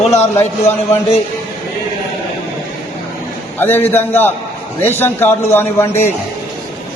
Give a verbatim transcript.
solar లైట్లు కానివ్వండి, అదేవిధంగా రేషన్ కార్డులు కానివ్వండి,